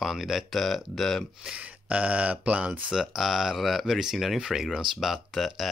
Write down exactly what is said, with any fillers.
funny that uh, the uh, plants are uh, very similar in fragrance, but uh,